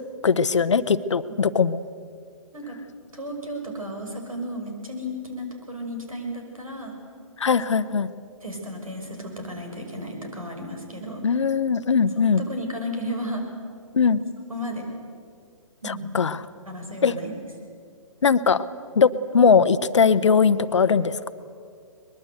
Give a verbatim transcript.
区ですよね、きっとどこも。なんか東京とか大阪のめっちゃ人気なところに行きたいんだったら、はいはいはい。テストの点数取っとかないといけないとかはありますけど、うんうんうん、そのとこに行かなければ、うん、そこまでそっか争いはないです。なんかどもう行きたい病院とかあるんですか？